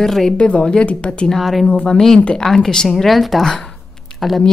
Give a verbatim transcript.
verrebbe voglia di patinare nuovamente, anche se in realtà alla mia